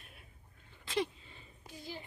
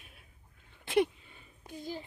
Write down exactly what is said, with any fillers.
Dios.